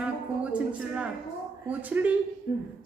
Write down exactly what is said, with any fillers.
고친칠라 고칠리? 응.